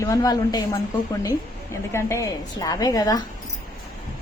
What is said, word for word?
ఇవన్నీ వాళ్ళు ఉంటే ఏమనుకోకండి, ఎందుకంటే స్లాబే కదా.